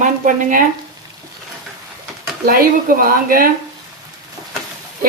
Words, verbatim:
Comment பண்ணுங்க, லைவுக்கு வாங்க.